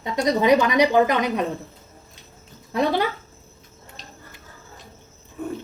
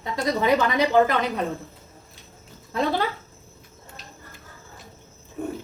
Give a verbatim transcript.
তার থেকে ঘরে বানালে পরোটা অনেক ভালো হতো, ভালো হতো না?